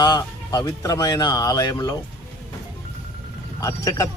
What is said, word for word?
పవిత్రమైన ఆలయంలో అర్చక